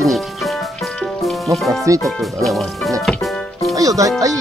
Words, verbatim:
もしくはスイートプールがね、うまいですよね。はいよ、だい、はい。